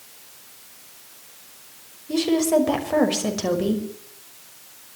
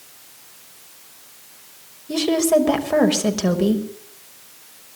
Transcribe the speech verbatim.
You should have said that first, said Toby.